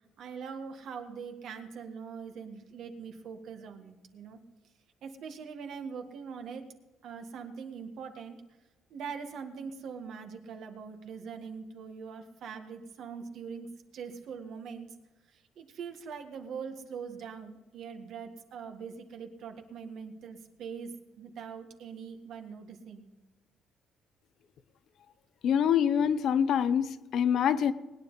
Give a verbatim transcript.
I love how they cancel noise and let me focus on it, you know. Especially when I'm working on it, uh, something important, there is something so magical about listening to your favorite songs during stressful moments. It feels like the world slows down. Earbuds uh, basically protect my mental space without anyone noticing. You know, even sometimes I imagine